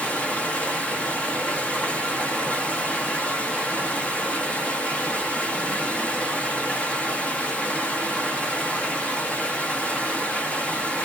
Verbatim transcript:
(no speech)